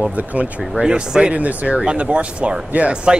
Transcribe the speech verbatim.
of the country, right, right in this area. On the Bourse floor. Yeah. It's